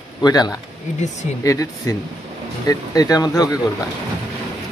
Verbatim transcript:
ওইটা না, edit scene. Edit scene এটার মধ্যে ওকে করবা।